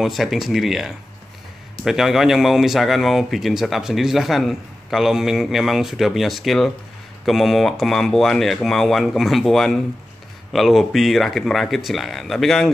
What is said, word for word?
setting sendiri ya. Buat kawan-kawan yang mau misalkan mau bikin setup sendiri silahkan. Kalau memang sudah punya skill, kemampuan ya, kemauan, kemampuan, lalu hobi rakit merakit silahkan. Tapi kan